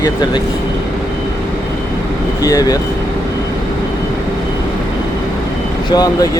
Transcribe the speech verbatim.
getirdik. ikiye bir. Şu andaki